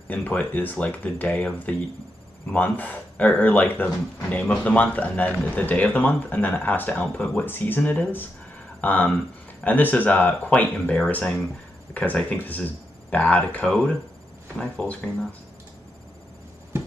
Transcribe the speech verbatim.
input is like the day of the month, or, or like the name of the month, and then the day of the month, and then it has to output what season it is. Um, and this is uh, quite embarrassing because I think this is bad code. Can I full screen this?